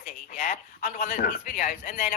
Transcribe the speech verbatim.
yeah, under one of these videos, and then